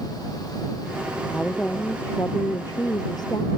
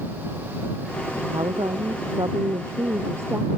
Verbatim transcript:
All of a sudden, suddenly your shoes are stuck.